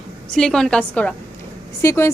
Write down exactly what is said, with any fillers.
silicon কাজ করা, sequence